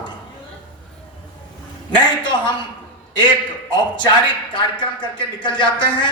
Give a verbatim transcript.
नहीं तो हम एक औपचारिक कार्यक्रम करके निकल जाते हैं।